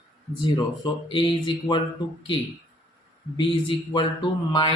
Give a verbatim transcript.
zero. So A is equal to K. B is equal to minus